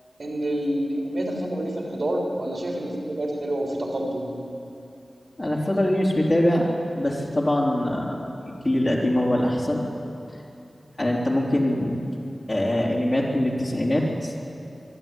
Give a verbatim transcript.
ان الكميات الخام دي في انحدار، ولا شايف ان في كميات حلوه وفي تقدم؟ انا الفتره دي مش متابع، بس طبعا آه، الجيل القديم هو الاحسن. يعني انت ممكن آه، انميات من التسعينات